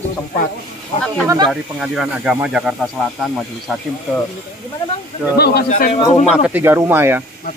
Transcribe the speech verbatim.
tempat hakim dari Pengadilan Agama Jakarta Selatan, Majelis Hakim ke, ke rumah, ketiga rumah ya.